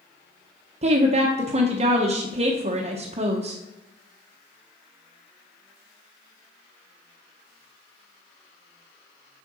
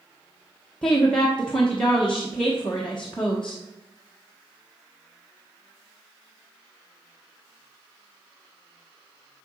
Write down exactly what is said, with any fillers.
Pay her back the twenty dollars she paid for it, I suppose.